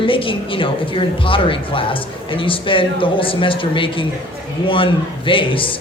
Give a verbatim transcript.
Making, you know, if you're in pottery class and you spend the whole semester making one vase,